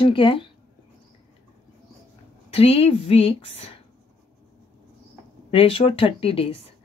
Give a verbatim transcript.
के three weeks ratio thirty days